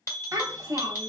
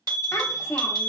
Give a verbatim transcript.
Okay